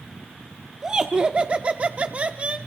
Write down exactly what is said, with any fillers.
(no speech)